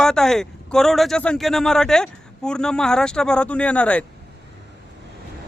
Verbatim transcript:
पाहत आहे करोडोच्या संख्येने मराठे पूर्ण महाराष्ट्रभरातून येणार आहेत।